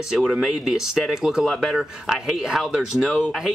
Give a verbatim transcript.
It would have made the aesthetic look a lot better. I hate how there's no... I hate